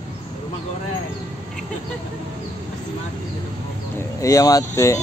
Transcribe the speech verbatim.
Rumah goreng. Pasti mati di rumah. Iya mati.